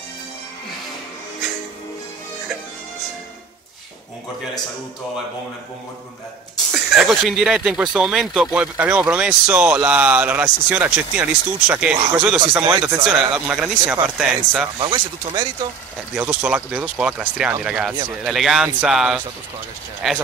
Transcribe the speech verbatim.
Un cordiale saluto e buon, buon, buon, buon Eccoci in diretta in questo momento, come abbiamo promesso, la, la, la signora Cettina di Stuccia che wow, in questo momento si sta muovendo, attenzione, eh? una grandissima partenza. partenza. Ma questo è tutto merito? Eh, di autoscuola, di autoscuola Castriani, oh, ragazzi, l'eleganza.